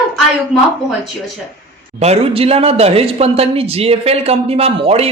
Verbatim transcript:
આયોગમાં પહોંચ્યો છે. ભરૂચ જિલ્લાના દહેજ પંથકની જીએફએલ કંપનીમાં મોડી